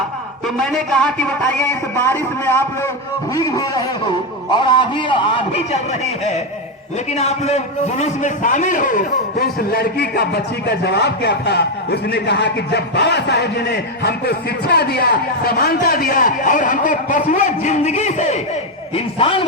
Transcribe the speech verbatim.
तो मैंने कहा कि बताइए इस बारिश में आप लोग भीग भी रहे हो और आधी आधी चल रही है, लेकिन आप लोग जुलूस में शामिल हो। तो उस लड़की का बच्ची का जवाब क्या था? उसने कहा कि जब बाबा साहेब जी ने हमको शिक्षा दिया, समानता दिया और हमको पशुओं जिंदगी से इंसान